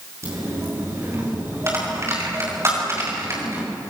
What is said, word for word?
(no speech)